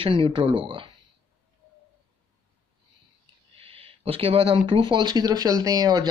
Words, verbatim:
Neutral होगा। उसके बाद हम ट्रू फॉल्स की तरफ चलते हैं और